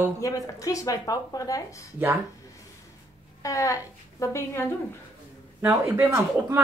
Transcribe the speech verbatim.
Jij bent actrice bij het Pauperparadijs. Ja. Uh, wat ben je nu aan het doen? Nou, ik ben me aan het opmaken.